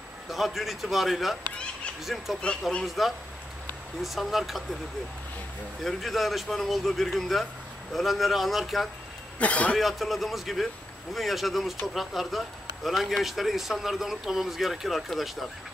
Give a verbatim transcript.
Daha dün itibarıyla bizim topraklarımızda insanlar katledildi. Devrimci dayanışmanın olduğu bir günde ölenleri anarken tarihi hatırladığımız gibi bugün yaşadığımız topraklarda ölen gençleri, insanları da unutmamamız gerekir arkadaşlar.